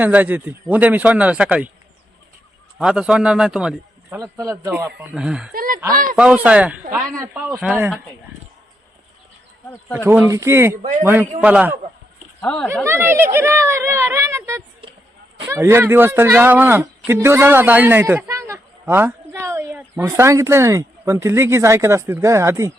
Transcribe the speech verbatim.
जायची ती उद्या मी सोडणार सकाळी, आता सोडणार नाही तुम्हाला. चलत चलत जाऊ आपण. पाऊस आहे काय नाही, पाऊस ठेवून घे की म्हणून पला एक दिवस तरी जा म्हणा. किती दिवस झाला आता आली नाही तर? हा मग सांगितलं ना मी, पण ती लेकीच ऐकत असतील का आधी.